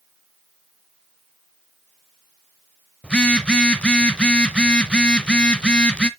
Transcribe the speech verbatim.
(no speech)